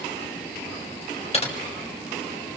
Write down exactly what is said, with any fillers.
(no speech)